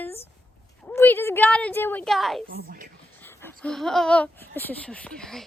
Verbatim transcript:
We just gotta do it, guys. Oh my God. Oh, this is so scary.